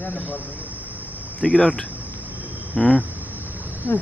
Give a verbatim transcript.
Take it out. Hmm.